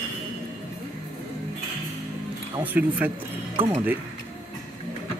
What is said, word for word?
Ensuite, vous faites commander.